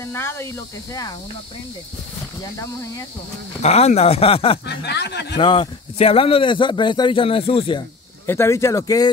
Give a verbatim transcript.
Nado y lo que sea, uno aprende. Y andamos en eso. Anda. No, si hablando de eso, pero esta bicha no es sucia. Esta bicha lo que es